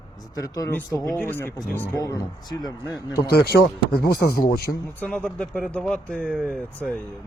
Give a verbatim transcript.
За територію Місто обслуговування по Подільське, військовим ну. цілям ми не Тобто, якщо відбувся злочин... Ну, це треба буде передавати цей...